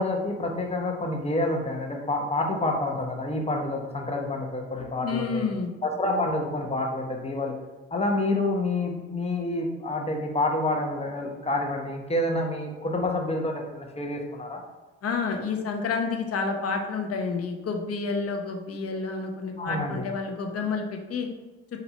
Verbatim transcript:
వాళ్ళకి ప్రత్యేకంగా కొన్ని గేయాలుంటాయండి. అంటే పా పాటలు పాడుతా ఉంటారు కదా! ఈ పండుగకు సంక్రాంతి పండుగకు కొన్ని పాటలుంటాయి. హ్మ్. దసరా పండుగకు కొన్ని పాటలుంటాయి. దీవాళి అలా మీరు మీ మీ అంటే మీ పాటలు పాడడం కానివ్వండి, ఇంకేదైనా మీ కుటుంబ సభ్యులతోని ఎప్పుడైనా షేర్ చేసుకున్నారా? ఆ! ఈ సంక్రాంతికి చాలా పాటలుంటాయండి. 'గొబ్బియల్లో గొబ్బియల్లో' అని కొన్ని అవునండి. పాటలుంటాయి. వాళ్ళు గొబ్బెమ్మలు పెట్టి చుట్టూ